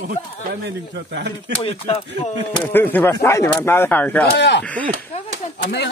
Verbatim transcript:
cái này đừng cho tán. Thì bạn sai thì bạn ta hàng cả.